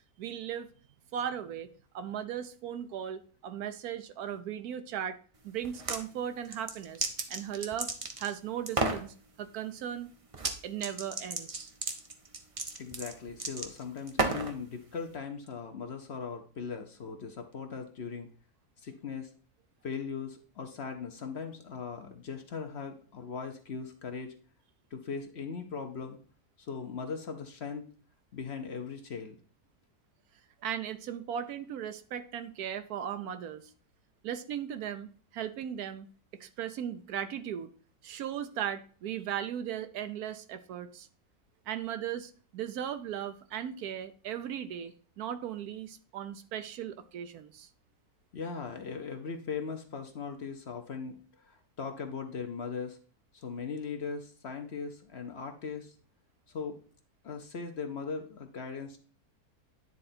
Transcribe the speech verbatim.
We live far away. A mother's phone call, a message, or a video chat brings comfort and happiness, and her love has no distance. Her concern, it never ends. Exactly. So sometimes even in difficult times, uh, mothers are our pillars. So they support us during sickness, failures, or sadness. Sometimes uh, just her hug or voice gives courage to face any problem. So mothers are the strength behind every child. And it's important to respect and care for our mothers. Listening to them, helping them, expressing gratitude shows that we value their endless efforts. And mothers deserve love and care every day, not only on special occasions. Yeah, e- every famous personalities often talk about their mothers. So many leaders, scientists, and artists so uh, says their mother uh, guidance